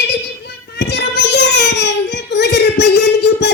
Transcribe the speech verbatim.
पाँच रुपये पाँच रुपये की